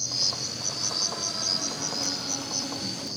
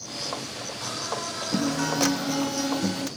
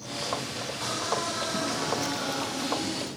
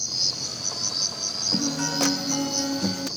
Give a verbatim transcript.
(no speech)